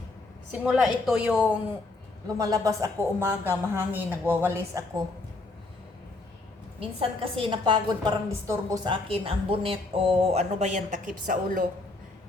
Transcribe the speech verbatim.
Simula ito yung lumalabas ako umaga, mahangin, nagwawalis ako. Minsan kasi napagod, parang disturbo sa akin ang bunet o ano ba yan, takip sa ulo.